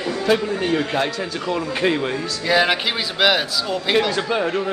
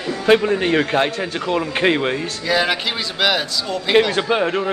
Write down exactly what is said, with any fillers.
People in the U K tend to call them Kiwis. Yeah, no, Kiwis are birds. Or people. Kiwis are bird or